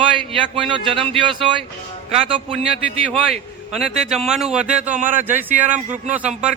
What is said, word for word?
હોય યા કોઈનો જન્મદિવસ હોય કાં તો પુણ્યતિથિ હોય અને તે જમવાનું વધે તો અમારા જય સિયારામ ગ્રુપનો સંપર્ક